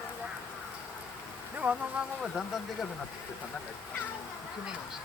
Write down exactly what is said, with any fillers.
でもあの孫がだんだんでかくなってきてさ、なんか生き物